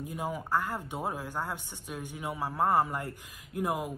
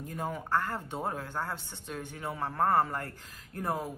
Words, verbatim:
You know, I have daughters, I have sisters, you know, my mom, like, you know,